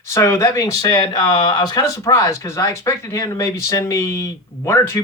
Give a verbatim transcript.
So that being said, uh, I was kind of surprised because I expected him to maybe send me one or two